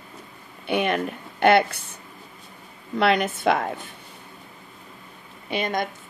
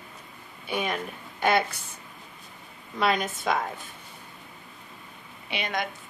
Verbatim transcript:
and x minus five. And that's